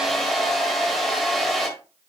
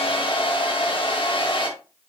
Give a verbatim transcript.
(no speech)